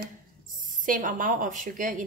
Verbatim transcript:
same amount of sugar in